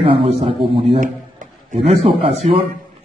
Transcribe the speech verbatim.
a nuestra comunidad. En esta ocasión